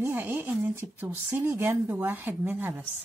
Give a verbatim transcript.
هي ايه ان انت بتوصلي جنب واحد منها بس.